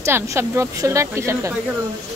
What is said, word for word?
টান সব drop shoulder T-shirt